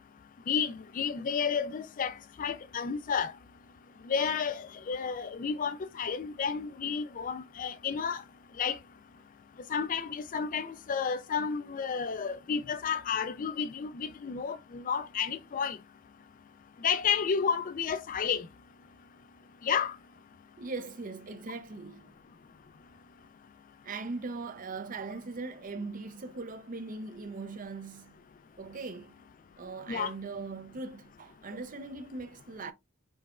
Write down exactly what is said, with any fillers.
we give their the satisfied answer where uh, we want to silence when we want uh, in a like sometimes sometimes uh, some uh, people are argue with you with no not any point. That time you want to be a silent. Yeah. Yes, yes, exactly. And uh, uh, silence isn't empty, it's full of meaning, emotions, okay, uh, Yeah. and uh, truth. Understanding it makes life